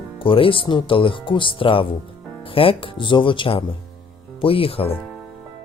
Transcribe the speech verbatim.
корисну та легку страву – хек з овочами. Поїхали!